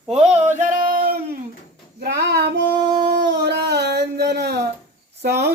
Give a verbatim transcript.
ओझरं ग्रामो रंजन